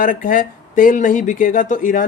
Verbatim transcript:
है, तेल नहीं बिकेगा तो ईरान